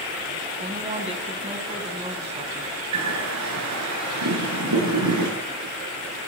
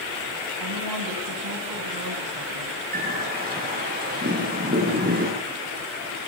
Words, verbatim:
Anyone that is not for the